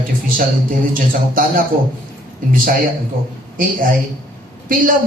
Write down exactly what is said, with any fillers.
Artificial intelligence. Ang tana ko in Bisaya ko A I pila